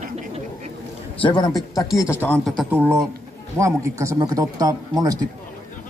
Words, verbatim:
Sen verran pitää kiitosta antaa, että tullaan vaamonkin kanssa. Me ottaa monesti